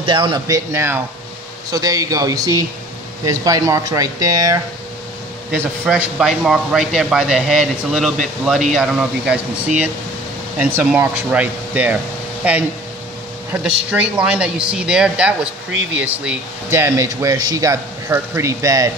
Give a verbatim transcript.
down a bit now. So there you go. You see, there's bite marks right there. There's a fresh bite mark right there by the head. It's a little bit bloody. I don't know if you guys can see it. And some marks right there. And the straight line that you see there, that was previously damaged where she got hurt pretty bad.